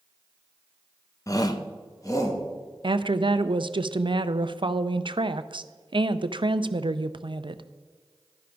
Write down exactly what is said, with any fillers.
After that, it was just a matter of following tracks and the transmitter you planted.